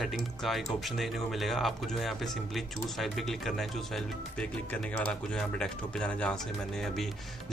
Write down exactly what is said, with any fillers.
Setting का एक option देखने को मिलेगा। आपको जो है यहाँ पे सिंपली चूज फाइल पे क्लिक करना है। चूज फाइल पे क्लिक करने के बाद आपको जो है यहाँ पे डेस्कटॉप पे जाना है, जहाँ से मैंने अभी